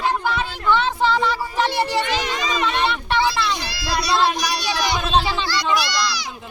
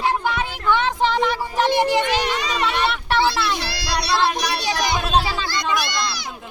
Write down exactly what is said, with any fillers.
বাড়ি ঘর সব আগুন জ্বালিয়ে দিয়েছে, বাড়ি একটাও নাই।